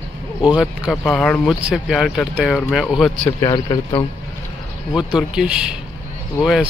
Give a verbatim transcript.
ओहद का पहाड़ मुझसे प्यार करता है और मैं ओहद से प्यार करता हूँ। वो तुर्किश वो ऐसा